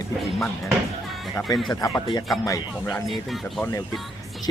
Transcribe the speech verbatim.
พิธีมั่นนะครับเป็นสถาปัตยกรรมใหม่ของร้านนี้ซึ่งสะท้อนแนวคิด